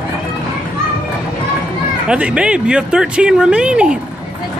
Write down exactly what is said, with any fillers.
I think, babe, you have thirteen remaining.